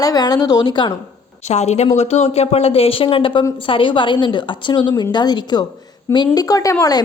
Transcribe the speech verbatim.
ആളെ വേണമെന്ന് തോന്നിക്കാണും. ഷാരിൻ്റെ മുഖത്ത് നോക്കിയപ്പോൾ ഉള്ള ദേഷ്യം കണ്ടപ്പം സരയു പറയുന്നുണ്ട്, അച്ഛനൊന്നും മിണ്ടാതിരിക്കോ? മിണ്ടിക്കോട്ടെ മോളെ,